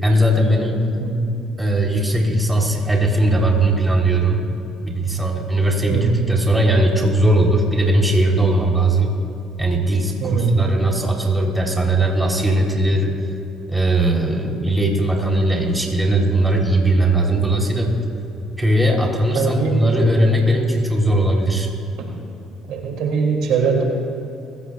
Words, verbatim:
Hem zaten benim e, yüksek lisans hedefim de var. Bunu planlıyorum. Bir lisans, üniversiteyi bitirdikten sonra yani çok zor olur. Bir de benim şehirde olmam lazım. Yani dil kursları nasıl açılır, dershaneler nasıl yönetilir, e, Milli Eğitim Bakanı ile ilişkilerini bunları iyi bilmem lazım. Dolayısıyla köye atanırsam Tabii bunları öğrenmek benim için çok zor olabilir. e, tabii çevrede